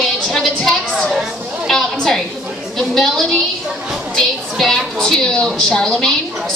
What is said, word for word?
Or the text, uh, I'm sorry, the melody dates back to Charlemagne.